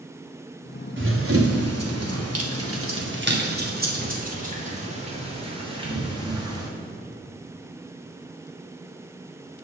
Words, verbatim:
(no speech)